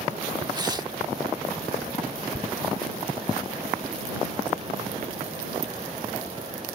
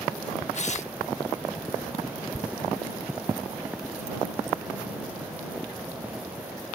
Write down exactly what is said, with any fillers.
(no speech)